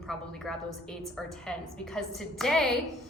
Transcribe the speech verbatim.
probably grab those eights or tens, because today